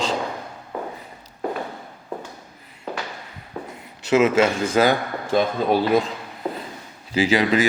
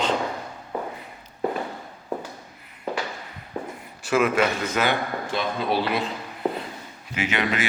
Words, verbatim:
Sonra dəhlizə daxil oluruq digər bir